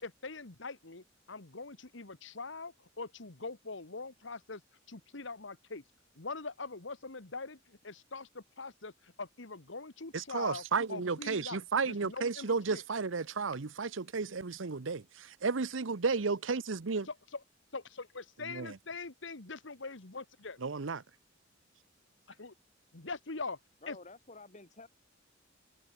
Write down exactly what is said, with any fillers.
If they indict me, I'm going to either trial or to go for a long process to plead out my case. One or the other. Once I'm indicted, it starts the process of either going to it's trial. It's called fighting your case. You fighting your case. You don't just fight it at trial. You fight your case every single day. Every single day, your case is being. So, so, so, so you're saying Man. the same thing different ways once again. No, I'm not. Yes, we are. Bro, it's... that's what I've been telling.